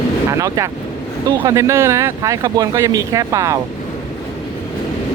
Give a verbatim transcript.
นอกจากตู้คอนเทนเนอร์นะท้ายขบวนก็ยังมีแค่เปล่า